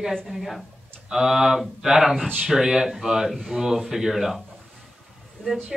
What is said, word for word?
you guys gonna go? Uh, that I'm not sure yet, but we'll figure it out. The cheer